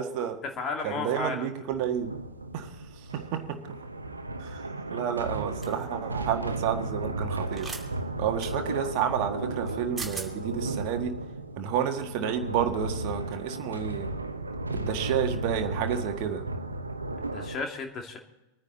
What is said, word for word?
بس ده في عالم كان اه في دايما عالم بيجي كل عيد. لا لا، هو الصراحة محمد سعد زمان كان خطير. هو مش فاكر يس عمل على فكرة فيلم جديد السنة دي اللي هو نزل في العيد برضه يس، كان اسمه ايه؟ الدشاش باين حاجة زي كده. الدشاش ايه الدشاش؟